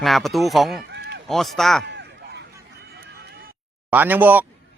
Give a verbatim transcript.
หน้าประตูของออสตาปานยังบอก